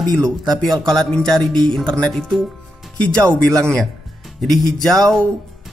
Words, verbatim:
stabilo, tapi kalau kalian mencari di internet itu hijau bilangnya. Jadi hijau